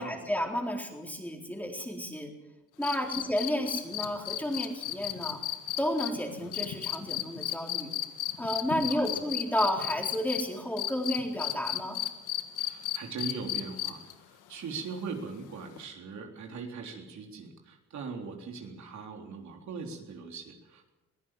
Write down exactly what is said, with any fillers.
这样慢慢熟悉，积累信心。那提前练习呢和正面体验呢，都能减轻真实场景中的焦虑。呃，那你有注意到孩子练习后更愿意表达吗？还真有变化。去新绘本馆时，哎，他一开始拘谨，但我提醒他我们玩过类似的游戏，